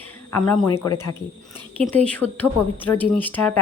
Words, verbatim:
আমরা মনে করে থাকি। কিন্তু এই শুদ্ধ পবিত্র জিনিসটার